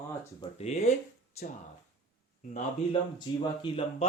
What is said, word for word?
पांच बटे चार। नाभि लंब जीवा की लंबाई